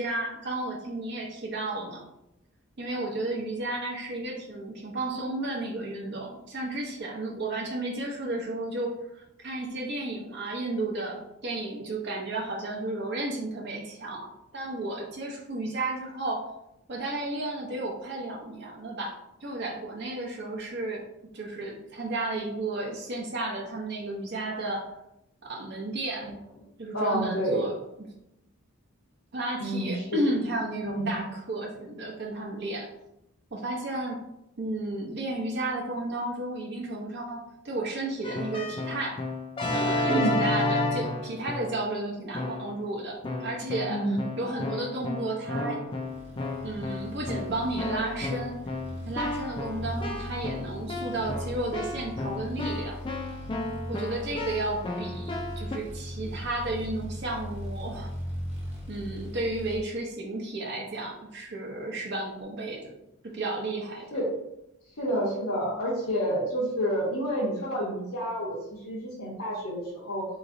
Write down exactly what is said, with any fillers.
家，刚刚我听你也提到了，因为我觉得瑜伽是一个挺挺放松的那个运动。像之前我完全没接触的时候，就看一些电影嘛，印度的电影就感觉好像就柔韧性特别强。但我接触瑜伽之后，我大概练了得有快两年了吧。就我在国内的时候是就是参加了一个线下的他们那个瑜伽的呃门店，就是专哦，门对，做普拉提，嗯，还有那种大课什么的，跟他们练。我发现，嗯，练瑜伽的过程当中，一定程度上对我身体的那个体态，呃，有挺大的，就体态的校正有挺大帮助的。而且嗯，有很多的动作，它，嗯，不仅帮你拉伸，在拉伸的过程当中，它也能塑造肌肉的线条跟力量。我觉得这个要比就是其他的运动项目，嗯，对于维持形体来讲是事半功倍的，是比较厉害的。是是的，是的，而且就是因为你说到瑜伽，我其实之前大学的时候。